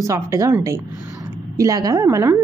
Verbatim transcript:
సాఫ్ట్గా ఉంటాయి. ఇలాగా మనం